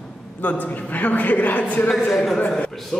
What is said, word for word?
Non ti piace? Ok, grazie, non sei, non sei.